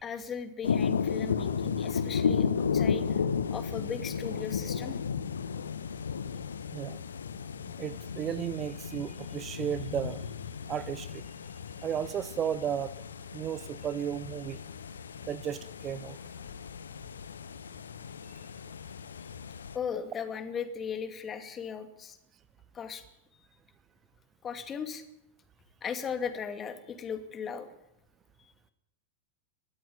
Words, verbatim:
hustle behind filmmaking, especially outside of a big studio system. Yeah, it really makes you appreciate the artistry. I also saw the new superhero movie that just came out. Oh, the one with really flashy outs cost- costumes? I saw the trailer. It looked loud.